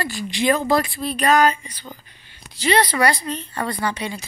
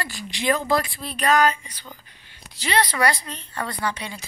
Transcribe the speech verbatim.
Jailbucks we got. This one. Did you just arrest me? I was not paying attention.